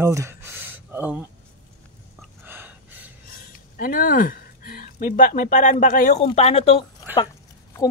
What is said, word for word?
Um, ano, may, ba, may paraan ba kayo kung paano to, pa, kung